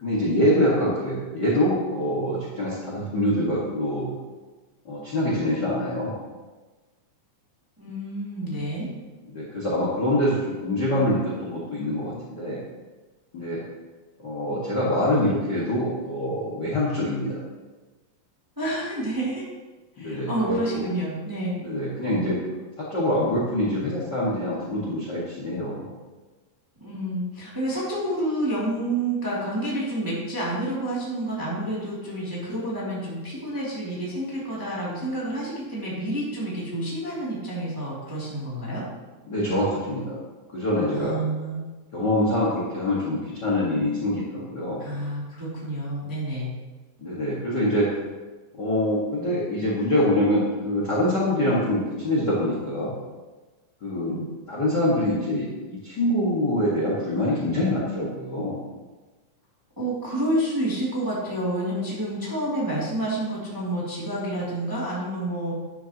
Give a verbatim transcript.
근데 이제 얘도 약간 그래요. 얘도 어 직장에서 다른 동료들과 별로 어 친하게 지내질 않아요. 음 네. 네. 그래서 아마 그런 데서 좀 동질감을 느꼈던 것도 있는 것 같은데 근데 어 제가 말은 이렇게 해도 어 외향적입니다. 네. 네네. 어 그래 갖고 그러시군요. 네. 네네 그냥 인제 사적으로 안 볼 뿐이지 회사 사람들이랑 두루두루 잘 지내요. 음. 아니 사적으로 영 그러니까 관계를 좀 맺지 않으려고 하시는 건 아무래도 좀 이제 '그러고 나면 좀 피곤해질 일이 생길 거다.'라고 생각을 하시기 때문에 미리 좀 이렇게 조심하는 입장에서 그러시는 건가요? 네 정확하십니다. 그전에 제가 아. 경험상 그렇게 하면 좀 귀찮은 일이 생기더라고요. 아 그렇군요. 네네. 네네. 그래서 인제 어 근데 이제 문제가 뭐냐면 그 다른 사람들이랑 좀 이렇게 친해지다 보니까 그 다른 사람들이 이제 이 친구에 대한 불만이 굉장히 많더라고요. 어 그럴 수 있을 것 같아요. 왜냐면 지금 처음에 말씀하신 것처럼 뭐 지각이라든가 아니면 뭐